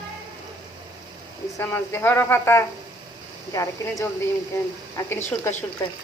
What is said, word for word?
ইসা মাছ দিয়ে হর পাতা আর কিনে জলদি আর কিনে সুরকা সুরকা